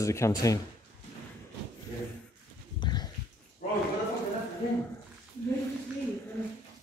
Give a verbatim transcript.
This is the canteen.